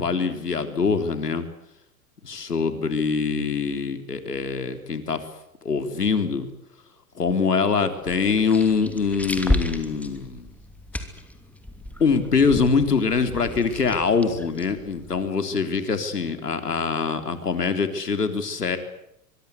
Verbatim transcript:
aliviador, né, sobre é, é, quem está ouvindo, como ela tem um, um, um peso muito grande para aquele que é alvo, né? Então você vê que assim a, a, a comédia tira do sério